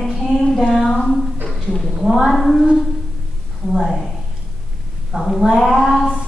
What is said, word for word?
It came down to one play. The last